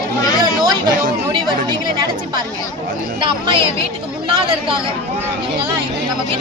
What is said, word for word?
நோய் வரும், நொடி வரும். நீங்களே நினைச்சு பாருங்க, இந்த அம்மா என் வீட்டுக்கு முன்னால இருக்காங்க. இவங்கெல்லாம் நம்ம